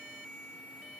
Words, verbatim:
(no speech)